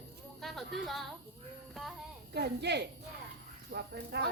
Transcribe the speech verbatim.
Ca khẩu tư lo. Ca hết. Cần gì? Và bên đó.